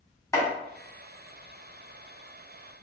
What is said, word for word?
(no speech)